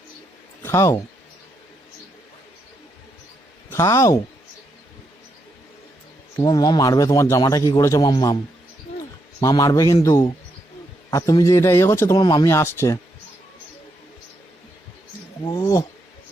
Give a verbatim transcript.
খাও খাও। তোমার মা মারবে, তোমার জামাটা কি করেছে মাম্মাম, মা মারবে কিন্তু। আর তুমি যে এটা ইয়ে করছো, তোমার মামি আসছে। ও